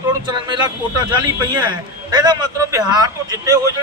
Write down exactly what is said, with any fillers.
ਚੁਰਾਨਵੇਂ ਲੱਖ ਵੋਟਾਂ ਚਾਲੀ ਪਈਆਂ ਹੈ, ਇਹਦਾ ਮਤਲਬ ਬਿਹਾਰ ਤੋਂ ਜਿੱਤੇ ਹੋਏ